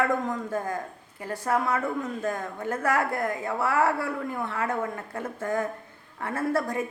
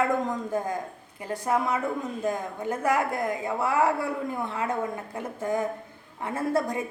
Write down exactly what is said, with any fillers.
ಹಾಡು ಮುಂದೆ ಕೆಲಸ ಮಾಡು ಮುಂದೆ ಹೊಲದಾಗ ಯಾವಾಗಲೂ ನೀವು ಹಾಡವನ್ನು ಕಲಿತು ಆನಂದ ಭರಿತ